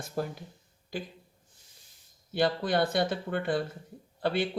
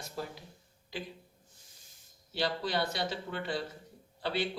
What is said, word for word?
Point है, ठीक है। ये आपको यहाँ से आते पूरा ट्रैवल करके, अब एक